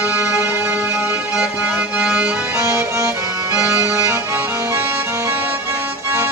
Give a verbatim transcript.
(no speech)